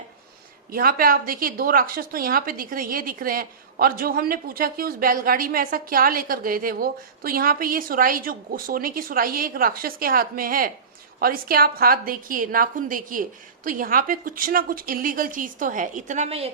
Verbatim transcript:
यहाँ पे आप देखिए दो राक्षस तो यहाँ पे दिख रहे ये दिख रहे हैं। और जो हमने पूछा कि उस बैलगाड़ी में ऐसा क्या लेकर गए थे वो, तो यहाँ पे ये सुराई जो सोने की सुराई है एक राक्षस के हाथ में है और इसके आप हाथ देखिए, नाखून देखिए, तो यहाँ पे कुछ ना कुछ इलीगल चीज तो है, इतना मैं